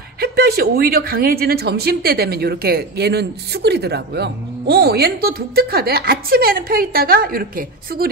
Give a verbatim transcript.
햇볕이 오히려 강해지는 점심때 되면 이렇게 얘는 수그리더라고요. 음. 어, 얘는 또 독특하대. 아침에는 펴있다가 이렇게 수그리